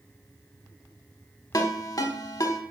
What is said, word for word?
(no speech)